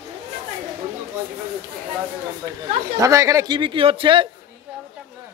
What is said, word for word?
দাদা এখানে কি বিক্রি হচ্ছে?